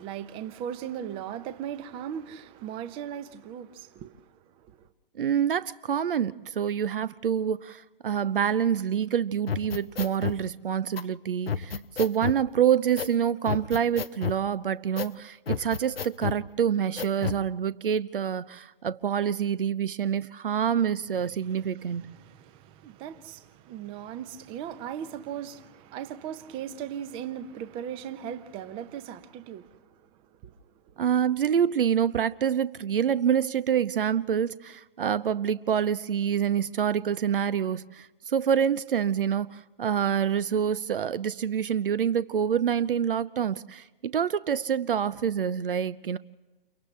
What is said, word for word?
like enforcing a law that might harm marginalized groups. Mm, that's common. So you have to uh, balance legal duty with moral responsibility. So one approach is, you know, comply with law, but you know, it suggests the corrective measures or advocate the uh, policy revision if harm is uh, significant. That's non you know I suppose I suppose case studies in preparation help develop this aptitude. Uh, absolutely, you know, practice with real administrative examples, uh, public policies, and historical scenarios. So, for instance, you know, uh, resource uh, distribution during the COVID nineteen lockdowns, it also tested the officers, like, you know.